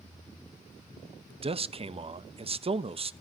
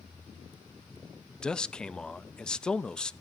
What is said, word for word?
Dusk came on and still no